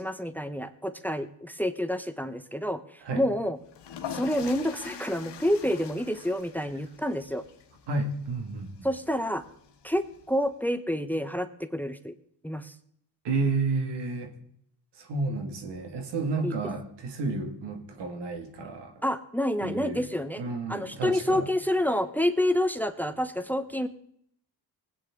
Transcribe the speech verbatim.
ますみたいにこっちから請求出してたんですけど、はい、もうそれ面倒くさいからもうペイペイでもいいですよみたいに言ったんですよ。はい、うんうん、そしたら結構ペイペイで払ってくれる人います。えー、そうなんですね。え、そうなんか手数料とかもないから。あ、ないないないですよね。うん、あの人に送金するのペイペイ同士だったら確か送金